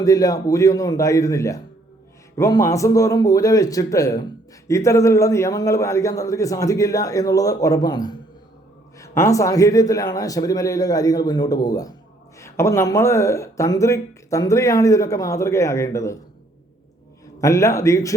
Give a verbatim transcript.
ഇതില്ല, പൂജയൊന്നും ഉണ്ടായിരുന്നില്ല. ഇപ്പം മാസം തോറും പൂജ വെച്ചിട്ട് ഇത്തരത്തിലുള്ള നിയമങ്ങൾ പാലിക്കാൻ തന്ത്രിക്ക് സാധിക്കില്ല എന്നുള്ളത് ഉറപ്പാണ്. ആ സാഹചര്യത്തിലാണ് ശബരിമലയിലെ കാര്യങ്ങൾ മുന്നോട്ട് പോവുക. അപ്പം നമ്മൾ തന്ത്രി തന്ത്രിയാണ് ഇതിനൊക്കെ മാതൃകയാകേണ്ടത്. നല്ല ദീക്ഷ